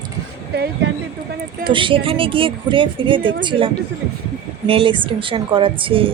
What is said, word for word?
তো সেখানে গিয়ে ঘুরে ফিরে দেখছিলাম নেল এক্সটেনশন করাচ্ছে।